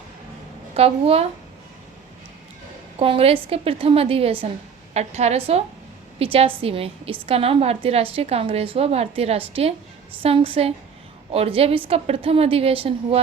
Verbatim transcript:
कब हुआ कांग्रेस के प्रथम अधिवेशन? अट्ठारह सौ पिचासी में। इसका नाम भारतीय राष्ट्रीय कांग्रेस हुआ भारतीय राष्ट्रीय संघ से। और जब इसका प्रथम अधिवेशन हुआ